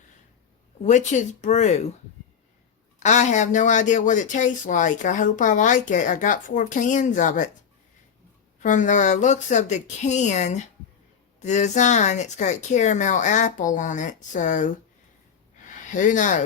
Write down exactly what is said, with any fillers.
Witch's Brew. I have no idea what it tastes like. I hope I like it. I got four cans of it. From the looks of the can, the design, it's got caramel apple on it, so who knows?